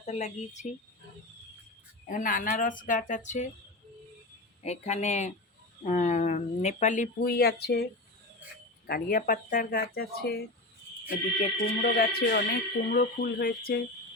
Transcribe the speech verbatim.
পাতা লাগিয়েছি। এখানে আনারস গাছ আছে, এখানে নেপালি পুঁই আছে, কারিয়া পাত্তার গাছ আছে, এদিকে কুমড়ো গাছে অনেক কুমড়ো ফুল হয়েছে।